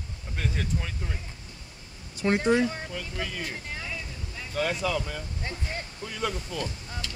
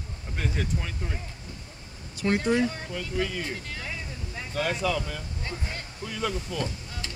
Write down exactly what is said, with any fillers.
I've been here twenty-three. twenty-three? twenty-three years. No, that's all, man. Who, who you looking for?